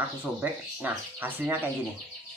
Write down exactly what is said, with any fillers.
Aku sobek, nah hasilnya kayak gini.